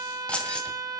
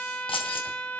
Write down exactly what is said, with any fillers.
(no speech)